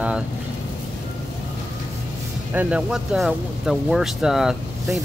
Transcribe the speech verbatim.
Uh, and uh, what uh, the worst uh,